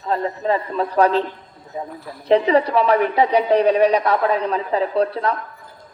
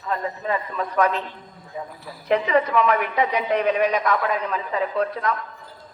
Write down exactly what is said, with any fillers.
ఆ లక్ష్మీనరసింహ స్వామి చెంచులచ్చి మమ్మ వింట జంట వెలువెళ్ళ కాపాడని మనసారా కోరుచున్నాం.